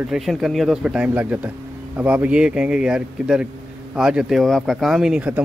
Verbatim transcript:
Alteration करनी हो तो उस पर टाइम लग जाता है। अब आप ये कहेंगे कि यार किधर आ जाते हो, आपका काम ही नहीं ख़त्म